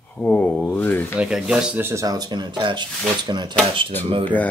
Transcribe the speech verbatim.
Holy. Like, I guess this is how it's going to attach, what's going to attach to the motor.